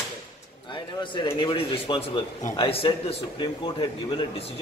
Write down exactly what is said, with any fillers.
I never said anybody is responsible. I said the Supreme Court had given a decision.